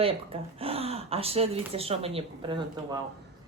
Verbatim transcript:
Рибка. А ще дивіться, що мені приготував.